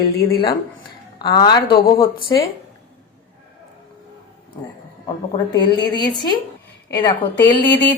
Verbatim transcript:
তেল দিয়ে দিলাম আর দেবো হচ্ছে অল্প করে তেল দিয়ে দিয়েছি। এই দেখো তেল দিয়ে দিয়েছি।